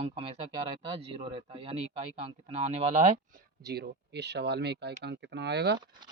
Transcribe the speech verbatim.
अंक हमेशा क्या रहता है, जीरो रहता है, यानी इकाई का अंक कितना आने वाला है, जीरो। इस सवाल में इकाई का अंक कितना आएगा,